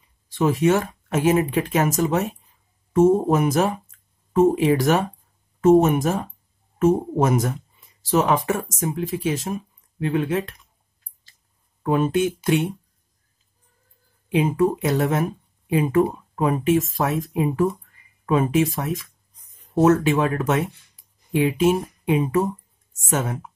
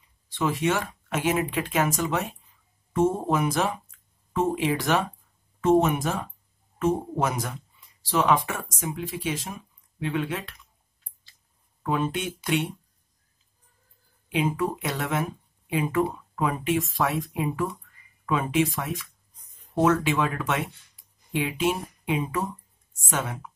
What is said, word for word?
So here again it get cancelled by two ones are two eights are two ones are two ones are. So after simplification we will get twenty-three into eleven into twenty-five into twenty-five whole divided by eighteen into seven.